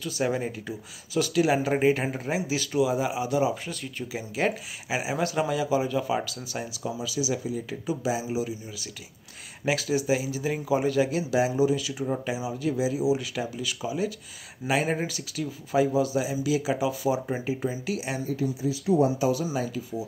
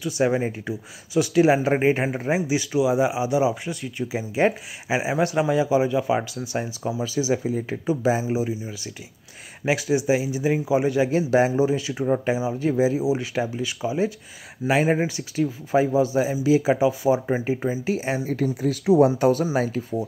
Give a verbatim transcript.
to seven eighty-two. So still under eight hundred rank. These two other other options which you can get. And M S Ramaiah College of Arts and Science Commerce is affiliated to Bangalore University. Next is the Engineering College, again Bangalore Institute of Technology, very old established college. nine hundred sixty-five was the M B A cutoff for twenty twenty and it increased to one thousand ninety-four.